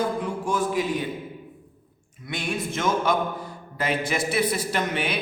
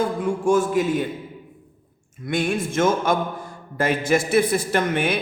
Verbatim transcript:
glucose के लिए means जो अब डाइजेस्टिव सिस्टम में